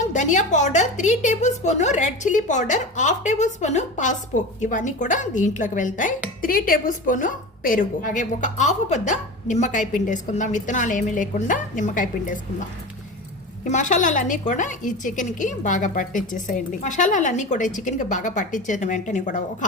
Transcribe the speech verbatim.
ధనియా powder, three table spoon red chilli powder, half table spoon పసుపు, ఇవన్నీ కూడా దీంట్లోకి వెళ్తాయి. త్రీ టేబుల్ స్పూన్ పెరుగు, అలాగే ఒక హాఫ్ పెద్ద నిమ్మకాయ పిండేసుకుందాం. విత్తనాలు ఏమీ లేకుండా నిమ్మకాయ పిండేసుకుందాం. ఈ మసాలాలన్నీ కూడా ఈ చికెన్కి బాగా పట్టించేసేయండి. మసాలాలన్నీ కూడా ఈ చికెన్కి బాగా పట్టించేసిన వెంటనే కూడా ఒక